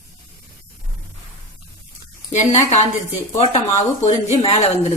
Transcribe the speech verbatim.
எண்ணெய் காஞ்சிருச்சு, போட்ட மாவு பொரிஞ்சு மேல வந்துருது.